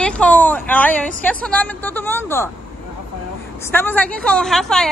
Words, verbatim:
Com... Ai, eu esqueço o nome de todo mundo. Rafael. Estamos aqui com o Rafael.